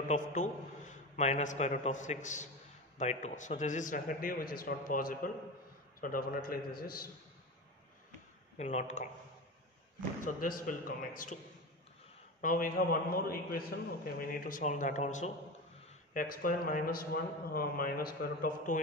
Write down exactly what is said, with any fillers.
root of two minus square root of six by two. So this is negative, which is not possible. So definitely this is will not come. So this will come x two. Now we have one more equation. Okay, we need to solve that also. X square minus one uh, minus square root of two